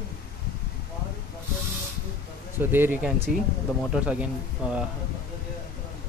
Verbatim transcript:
So there you can see the motors again uh,